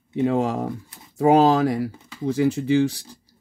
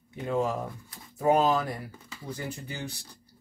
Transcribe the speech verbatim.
you know, uh, Thrawn, and who was introduced